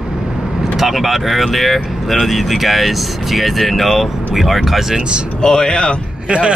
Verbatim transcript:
talking about earlier. Little did you guys, if you guys didn't know, we are cousins. Oh yeah. Yeah,